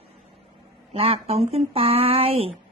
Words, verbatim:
ลากตรงขึ้นไป